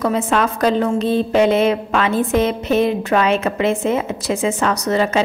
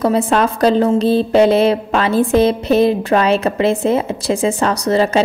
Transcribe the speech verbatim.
को मैं साफ़ कर लूँगी, पहले पानी से फिर ड्राई कपड़े से अच्छे से साफ़ सुथरा कर